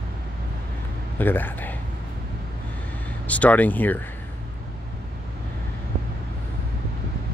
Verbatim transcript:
Look at that. Starting here.